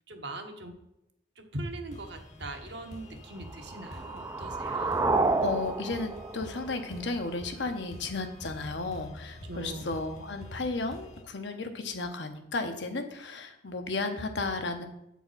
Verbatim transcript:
좀 마음이 좀 좀 풀리는 것 같다 이런 느낌이 드시나요? 어떠세요? 어 이제는 또 상당히 굉장히 오랜 시간이 지났잖아요. 좀 벌써 한 팔 년, 구 년 이렇게 지나가니까 이제는 뭐 '미안하다.'라는